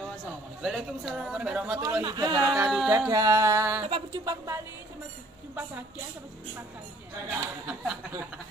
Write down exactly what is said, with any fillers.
Waalaikumsalam warahmatullahi wabarakatuh. Dadah. Sampai berjumpa kembali, sampai jumpa bahagia, sampai jumpa kalian.